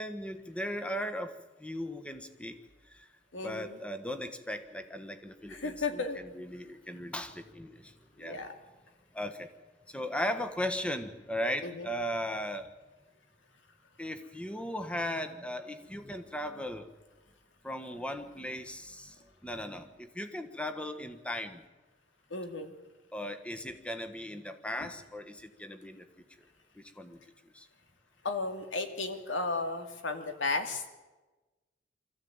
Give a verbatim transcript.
And you, there are a few who can speak, but Mm-hmm. uh, don't expect like unlike in the Philippines, who can really can really speak English. Yeah. Yeah. Okay. So I have a question. All right. Mm-hmm. Uh, if you had, uh, if you can travel from one place, no, no, no. If you can travel in time, Mm-hmm. or is it gonna be in the past or is it gonna be in the future? Which one would you choose? Um, I think uh, from the past.